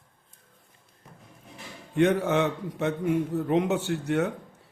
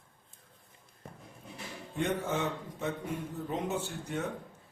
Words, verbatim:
Here uh, rhombus is there.